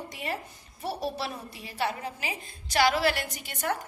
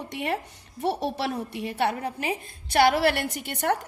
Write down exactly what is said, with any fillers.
होती है वो ओपन होती है। कार्बन अपने चारों वैलेंसी के साथ